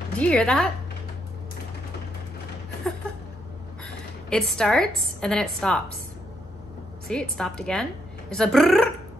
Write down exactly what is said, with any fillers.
Do you hear that? It starts and then it stops. See, it stopped again. It's a brrr.